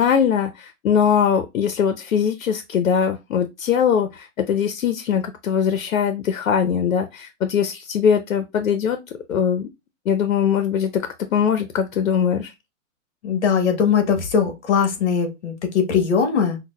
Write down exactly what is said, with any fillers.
Нально, но если вот физически, да, вот телу это действительно как-то возвращает дыхание, да. Вот если тебе это подойдет, э, я думаю, может быть, это как-то поможет, как ты думаешь? Да, я думаю, это все классные, м, такие приемы.